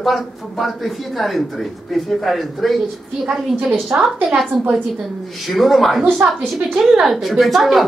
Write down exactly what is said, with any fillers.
Împart pe fiecare în trei. Pe fiecare în trei. Deci fiecare din cele șapte le-ați împărțit în... Și nu numai. Nu șapte, și pe celelalte. Și pe, pe toate